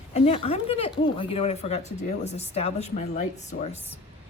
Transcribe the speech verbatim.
And then I'm gonna, oh, you know what I forgot to do was establish my light source.